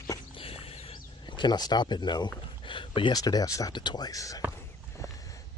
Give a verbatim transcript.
Can I stop it? No. But yesterday I stopped it twice.